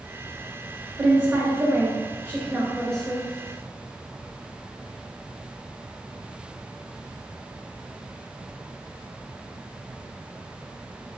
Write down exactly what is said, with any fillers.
But in spite of the rain, she could not go to sleep.